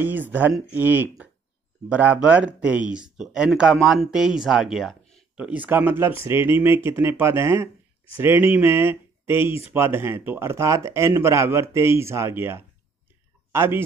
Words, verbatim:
तेईस धन एक बराबर तेईस, तो n का मान तेईस आ गया। तो इसका मतलब श्रेणी में कितने पद हैं? श्रेणी में तेईस पद हैं, तो अर्थात n बराबर तेईस आ गया। अब